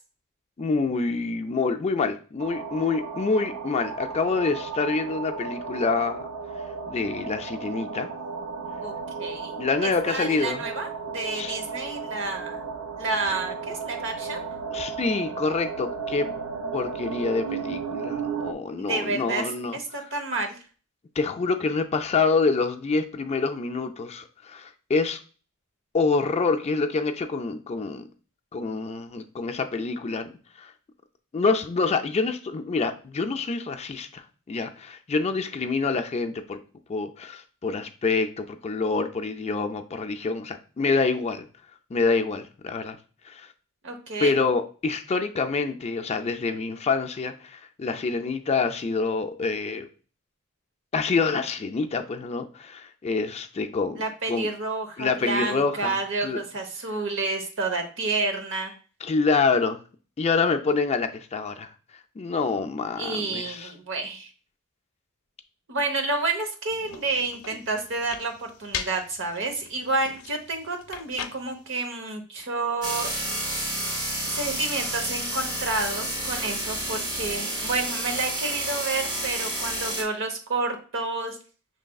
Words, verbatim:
Muy, muy, muy mal, muy, muy, muy mal. Acabo de estar viendo una película de La Sirenita, Ok. la nueva que ha ¿Esta es la salido. nueva de Disney? La, la, ¿qué es? Live action. Sí, correcto, qué porquería de película. No, De no, verdad no, es- no. está tan mal. Te juro que no he pasado de los diez primeros minutos. Es horror, que es lo que han hecho con, con, con, con esa película. No, s- no, o sea, yo no estoy, mira, yo no soy racista, ya. Yo no discrimino a la gente por, por, por aspecto, por color, por idioma, por religión. O sea, me da igual, me da igual, la verdad. Ok. Pero históricamente, o sea, desde mi infancia, la sirenita ha sido, eh, ha sido la sirenita, pues, ¿no? Este, La con, con pelirroja, la blanca, pelirroja, de cl- ojos azules, toda tierna. claro. Y ahora me ponen a la que está ahora. No Y mames. bueno. Bueno, lo bueno es que le intentaste dar la oportunidad, ¿sabes? Igual yo tengo también como que mucho sentimientos encontrados con eso porque, bueno, me la he querido ver, pero cuando veo los cortos